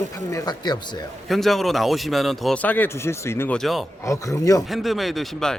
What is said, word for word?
판매밖에 없어요. 현장으로 나오시면 더 싸게 주실 수 있는 거죠? 아, 그럼요. 핸드메이드 신발